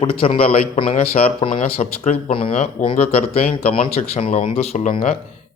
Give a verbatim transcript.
பிடிச்சிருந்தால் லைக் பண்ணுங்கள், ஷேர் பண்ணுங்கள், சப்ஸ்கிரைப் பண்ணுங்கள். உங்கள் கருத்தையும் கமெண்ட் செக்ஷனில் வந்து சொல்லுங்கள்.